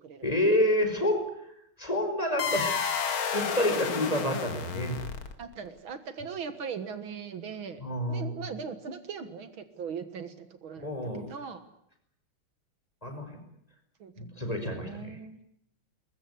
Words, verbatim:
えー、そそんななんかうっかりした空間があったんですね。あったんです。あったけどやっぱりダメで、でまあでも椿屋もね結構ゆったりしたところだったけど、あの辺潰れちゃいましたね。